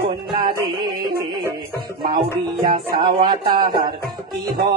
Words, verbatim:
কন্যা রে মাউরিয়া সাওয়াটার কি